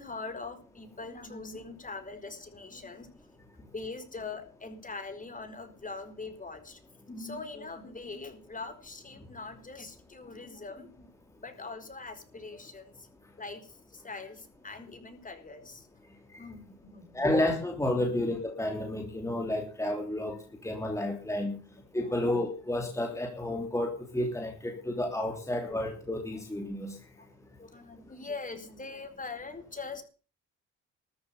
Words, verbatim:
Heard of people choosing travel destinations based uh, entirely on a vlog they watched. So, in a way, vlogs shape not just tourism but also aspirations, lifestyles, and even careers. And let's not forget during the pandemic, you know, like travel vlogs became a lifeline. People who were stuck at home got to feel connected to the outside world through these videos. Yes, they weren't just